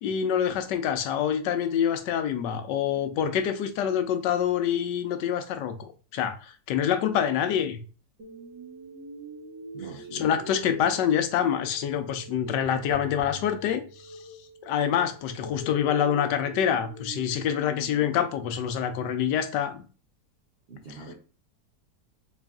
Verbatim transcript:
y no lo dejaste en casa, o también te llevaste a Bimba, o por qué te fuiste a lo del contador y no te llevaste a Rocco. O sea, que no es la culpa de nadie. Son actos que pasan, ya está. Ha sido pues relativamente mala suerte. Además, pues que justo viva al lado de una carretera, pues sí, sí que es verdad que si vive en campo, pues solo sale a correr y ya está.